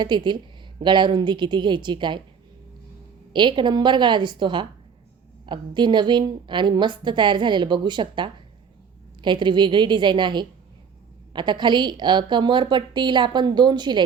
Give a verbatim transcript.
येतील. गळा रुंदी किती घ्यायची काय, एक नंबर गळा दिसतो हा, अगदी नवीन आणि मस्त तयार झालेलं बघू शकता. काहीतरी वेगळी डिझाईन आहे. आता खाली कमरपट्टीला आपण दोन शिलाई